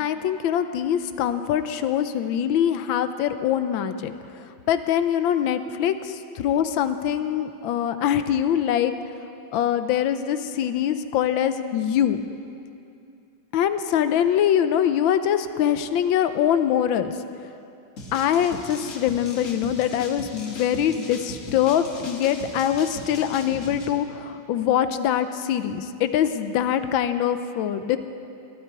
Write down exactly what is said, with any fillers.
I think, you know, these comfort shows really have their own magic. But then, you know, Netflix throws something uh, at you, like uh, there is this series called as You. And suddenly, you know, you are just questioning your own morals. I just remember, you know, that I was very disturbed, yet I was still unable to watch that series. It is that kind of uh,